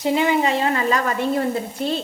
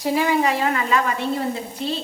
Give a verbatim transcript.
சின்ன வெங்காயம் நல்லா வதங்கி வந்துருச்சு.